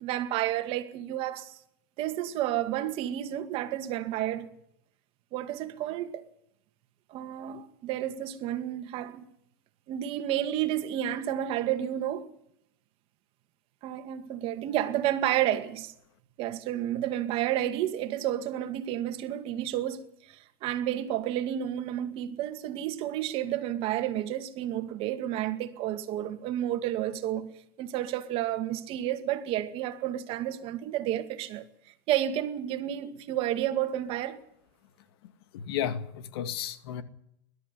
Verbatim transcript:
Vampire, like you have s- there's this uh, one series, no, that is Vampire. What is it called? Uh, there is this one. Have the main lead is Ian Somerhalder. Did you know? I am forgetting. Yeah, the Vampire Diaries. Yeah, still remember the Vampire Diaries. It is also one of the famous, you know, T V shows and very popularly known among people. So these stories shape the vampire images we know today. Romantic also, rom- immortal also, in search of love, mysterious. But yet we have to understand this one thing, that they are fictional. Yeah, you can give me few idea about vampire. Yeah, of course.